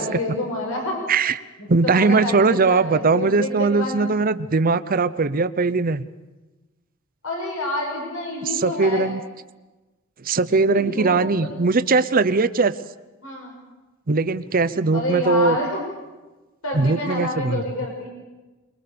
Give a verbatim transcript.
इसका तुम्हारा। टाइमर छोड़ो, जवाब बताओ मुझे इसका। मतलब इसने तो मेरा दिमाग खराब कर दिया पहली ने। अरे यार इतना इजी तो सफेद है। रंग, सफेद रंग की रानी, मुझे चेस लग रही है, चेस। हाँ। लेकिन कैसे धूप अरे में तो, यार सर्दी धूप में में कैसे नहाना थोड़ी भागेगा। करती।